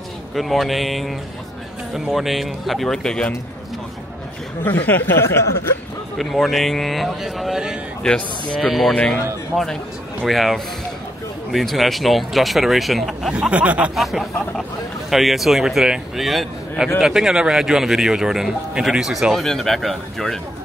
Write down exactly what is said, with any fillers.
Good morning. Good morning. Happy birthday again. Good morning. Yes, Yay. Good morning. Morning. We have the International Josh Federation. How are you guys feeling for today? Pretty good. Pretty I, good. I think I've never had you on a video, Jordan. Introduce yourself. I've been in the background, Jordan.